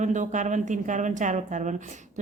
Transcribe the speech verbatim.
दो कार्बन, तीन कार्बन, चार कार्बन। तो